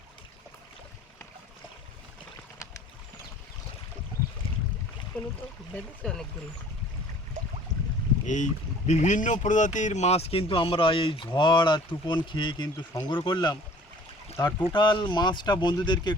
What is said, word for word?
এই বিভিন্ন প্রজাতির মাছ কিন্তু আমরা এই ঝড় আর তুফান খেয়ে কিন্তু সংগ্রহ করলাম। তার টোটাল মাছটা বন্ধুদেরকে